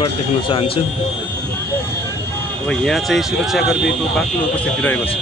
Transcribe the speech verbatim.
देख्न चाहन्छु। अब यहाँ चाहिँ सुरक्षाकर्मीको बाक्लो उपस्थिति रहेको छ।